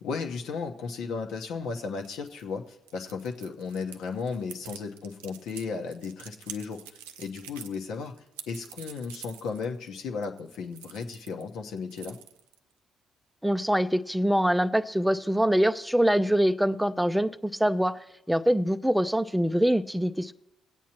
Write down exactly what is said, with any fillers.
Ouais, justement, conseiller d'orientation, moi, ça m'attire, tu vois? Parce qu'en fait, heu, on aide vraiment, mais sans être confronté à la détresse tous les jours. Et du coup, je voulais savoir, est-ce qu'on sent quand même, tu sais, voilà, qu'on fait une vraie différence dans ces métiers-là? On le sent effectivement, hein, l'impact se voit souvent d'ailleurs sur la durée, comme quand un jeune trouve sa voie. Et en fait, beaucoup ressentent une vraie utilité